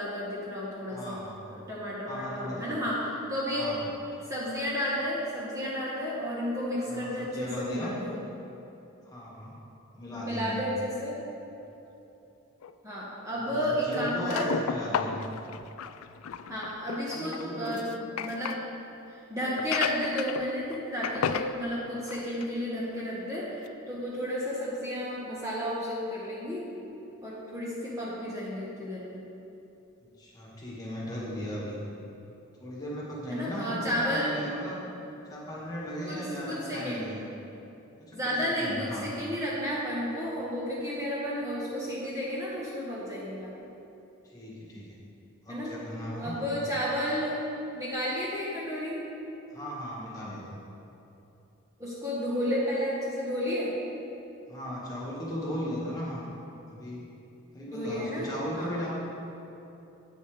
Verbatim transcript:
अगर दिख रहा हो थोड़ा सा, हाँ टमाटर हाँ हाँ, वमाटर थोड़ा है सा। ना, हाँ। तो अभी ये हाँ सब्जियां डाल दे, सब्जियां डाल दे और इनको मिक्स कर हाँ, दे, अच्छे सब्जियां से डाल दिया। मिला दे। हाँ हाँ, मिला दिया मिला दे मैंने। अच्छे से। हाँ अब अब एक सब्जियों काम को कर। मिला दिया। हाँ अब इसको अभी तुम अ, मतलब ढक के रख दे दो मिनट, ताकि वो मतलब कुछ सेकंड के लिए ढक के रख दे, तो वो थोड़ा सा सब्जियां मसाला ऑब्जर्व कर लेंगी और थोड़ी सी पक भी जाएंगे उतनी देर में। अच्छा ठीक है, मैं ढक दिया अभी। थोड़ी देर में पक है जाएंगे ना, ना, और कितना चावल टाइम लगेगा मतलब? चार पाँच मिनट लगेगा कुछ या कुछ टाइम सेकंड, लगेगा? अच्छा कुछ ज्यादा नहीं, सेकंड, कुछ हाँ। सेकंड ही रखना है अपन को वो, क्योंकि फिर अपन उसको सीटी देंगे ना तो उसमें पक जाएंगे बाद में। ठीक है ठीक है। है अब ना। क्या करना है मुझे? अब चावल निकाल लिए थे कटोरी, हाँ हाँ, निकाल लिए थे। उसको धो ले, पहले अच्छे से धो लिए। हाँ चावल को तो धो लिया था ना, हाँ। अभी अभी धो पता लिए है उसमें ना, चावल को हाँ। भी डालूं?